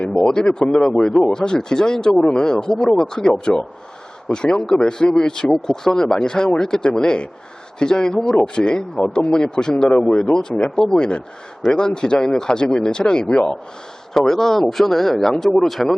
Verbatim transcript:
뭐 어디를 본다라고 해도 사실 디자인적으로는 호불호가 크게 없죠. 중형급 에스유브이 치고 곡선을 많이 사용을 했기 때문에 디자인 호불호 없이 어떤 분이 보신다라고 해도 좀 예뻐 보이는 외관 디자인을 가지고 있는 차량이고요. 자, 외관 옵션은 양쪽으로 제논